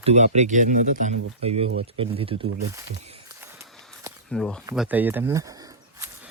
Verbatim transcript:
તું આપણે ઘેર નહોતા તારા પપ્પાએ વોચ કરી દીધું તું એટલે જો બતાવીએ તમને